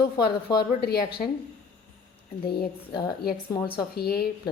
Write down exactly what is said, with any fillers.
So for the forward reaction, the x, uh, x moles of A plus